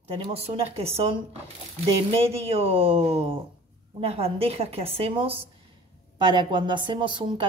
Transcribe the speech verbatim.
Tenemos unas que son de medio, unas bandejas que hacemos para cuando hacemos un